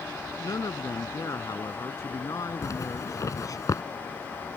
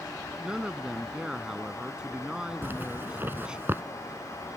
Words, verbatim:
None of them dare, however, to deny the marriage tradition.